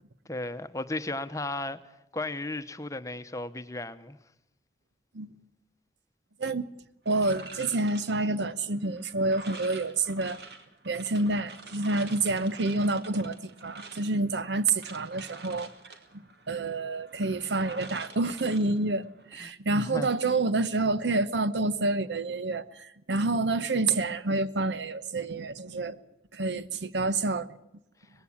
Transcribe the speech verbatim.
对，我最喜欢他关于日出的那一首 B G M。我之前还刷一个短视频，说有很多游戏的原声带，就是它的 B G M 可以用到不同的地方。就是你早上起床的时候，呃，可以放一个打工的音乐，然后到中午的时候可以放动森里的音乐，然后到睡前，然后又放了一个游戏的音乐，就是可以提高效率。